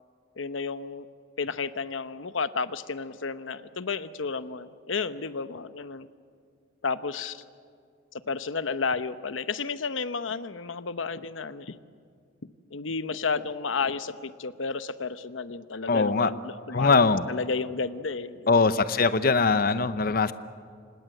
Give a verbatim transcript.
Yun na yung pinakita niyang mukha tapos kinonfirm na, "Ito ba yung itsura mo?" Ayun, 'di ba, mga gano'n. Tapos sa personal ang layo pala, eh. Kasi minsan may mga ano, may mga babae din na ano, eh, hindi masyadong maayos sa picture pero sa personal yun talaga Oo nga, luma lu oo nga, lumalabas oh. talaga yung ganda, eh, Oo, 'di ba? saksi ako diyan na ano, naranasan